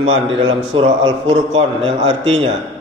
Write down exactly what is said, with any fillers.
di dalam surah Al-Furqan yang artinya